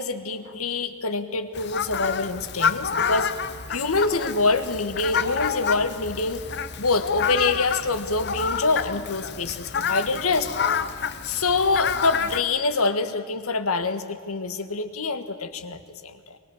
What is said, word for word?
is deeply connected to survival instincts because humans evolved needing humans evolved needing both open areas to absorb danger and closed spaces to hide and rest. So the brain is always looking for a balance between visibility and protection at the same time.